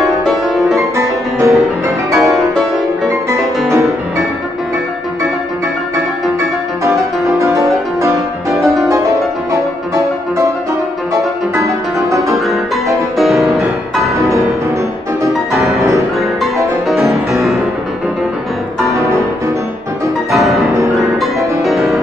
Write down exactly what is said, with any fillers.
(no speech)